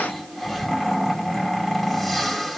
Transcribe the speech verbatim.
(no speech)